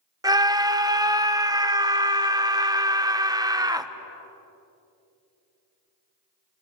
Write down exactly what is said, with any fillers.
(no speech)